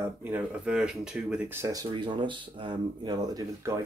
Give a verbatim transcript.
uh, you know, a version two with accessories on us, um, you know, like they did with Guy